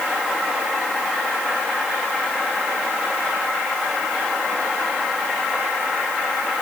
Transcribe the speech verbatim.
(no speech)